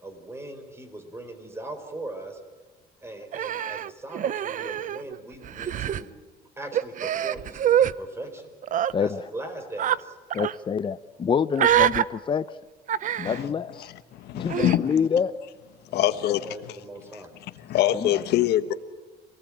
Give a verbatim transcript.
of when he was bringing these out for us, and, and as a sovereignty of when we get to actually perform these things to perfection. That's the last days. Let's say that. Wilderness gonna be perfection. Nothing less. You can believe that? Also, also too,